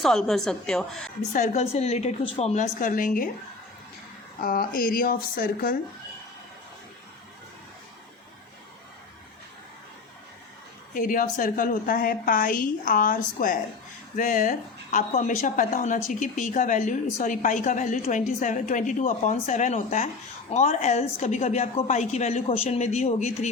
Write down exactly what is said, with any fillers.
Solve कर सकते हो। सर्कल से रिलेटेड कुछ फॉर्मूलाज कर लेंगे। Area of circle area of circle होता है पाई आर स्क्वायर, वेयर आपको हमेशा पता होना चाहिए कि पी का वैल्यू सॉरी पाई का value twenty seven twenty two upon seven होता है, और एल्स कभी कभी आपको पाई की वैल्यू क्वेश्चन में दी होगी थ्री